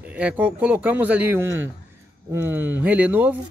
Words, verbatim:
É, co colocamos ali um, um relé novo.